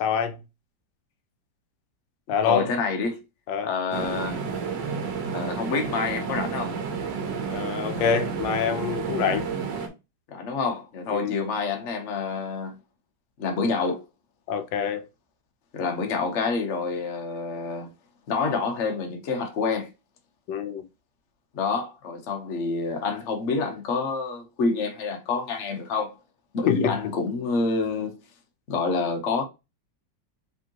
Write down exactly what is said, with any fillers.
Sao anh? Dạ Thôi thế này đi. Ờ, Ờ, ờ, không biết mai em có rảnh không? ờ, ok, mai em cũng rảnh. Rảnh đúng không? Vậy thôi Ừ, chiều mai anh em ờ, làm bữa nhậu. ok. Làm bữa nhậu cái đi rồi ờ, nói rõ thêm về những kế hoạch của em. Ừ. Đó, rồi xong thì anh không biết anh có khuyên em hay là có ngăn em được không? Bởi vì anh cũng ờ, gọi là có